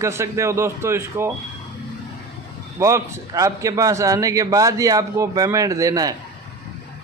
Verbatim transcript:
कर सकते हो दोस्तों। इसको बॉक्स आपके पास आने के बाद ही आपको पेमेंट देना है।